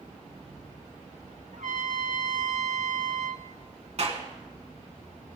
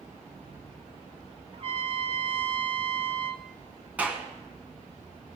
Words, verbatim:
(no speech)